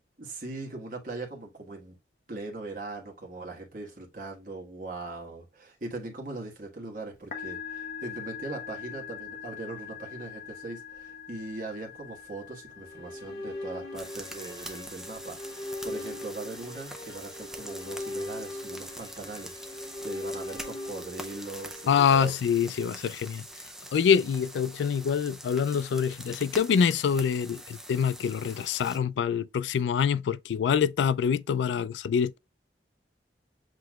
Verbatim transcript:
Sí, como una playa como, como en pleno verano, como la gente disfrutando, wow. Y también como los diferentes lugares, porque eh, me metí a la página, también abrieron una página de G T A seis y había como fotos y como información de todas las partes de- del, del mapa. Por ejemplo, va a haber una que van a ser como unos humedales, como unos pantanales, que van a haber cocodrilos y Ah, todo. sí, sí, va a ser genial. Oye, y esta cuestión igual, hablando sobre G T A seis, ¿qué opináis sobre el, el tema que lo retrasaron para el próximo año? Porque igual estaba previsto para salir.